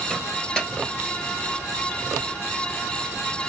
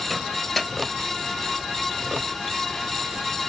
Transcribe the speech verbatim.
(no speech)